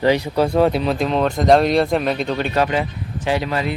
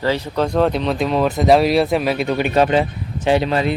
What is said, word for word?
જોઈ શકો છો ધીમો ધીમો વરસાદ આવી રહ્યો છે. મેં કીધું ઘડીક આપણે સાઈડમાં